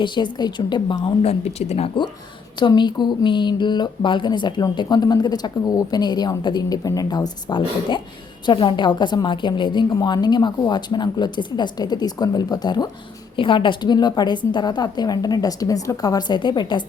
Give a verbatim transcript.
స్పేషియస్గా ఇచ్చుంటే బాగుండు అనిపించింది నాకు. సో మీకు మీ ఇంట్లో బాల్కనీస్ అట్లా ఉంటాయి, కొంతమందికి అయితే చక్కగా ఓపెన్ ఏరియా ఉంటుంది ఇండిపెండెంట్ హౌసెస్ వాళ్ళకైతే. సో అట్లాంటి అవకాశం మాకేం లేదు. ఇంకా మార్నింగే మాకు వాచ్మెన్ అంకుల్ వచ్చేసి డస్ట్ అయితే తీసుకొని వెళ్ళిపోతారు. ఇక ఆ డస్ట్బిన్లో పడేసిన తర్వాత అత్తయ్య వెంటనే డస్ట్బిన్స్లో కవర్స్ అయితే పెట్టేస్తారు.